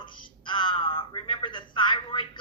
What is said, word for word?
uh, remember the thyroid